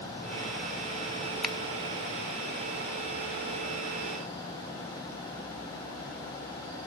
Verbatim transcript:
(no speech)